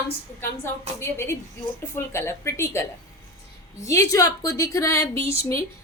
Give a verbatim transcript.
comes comes out to be a very beautiful color, pretty color. ये जो आपको दिख रहा है बीच में